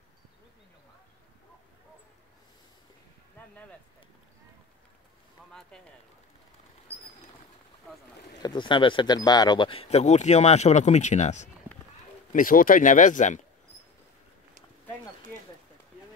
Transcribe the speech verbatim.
Nem neveztek. Ma már teher van. Tehát azt nevezheted bárhova. De a gúrtnyomása van, akkor mit csinálsz? Mi szólt, hogy nevezzem? Tegnap kérdeztek ki.